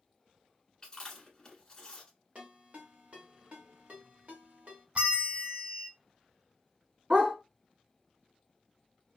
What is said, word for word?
(no speech)